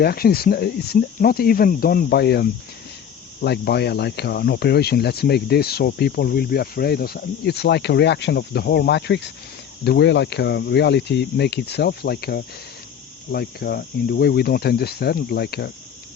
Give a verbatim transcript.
Actually, it's, it's not even done by um, like by a, like uh, an operation. Let's make this so people will be afraid. Or it's like a reaction of the whole matrix, the way like uh, reality make itself, like uh, like uh, in the way we don't understand, like. Uh,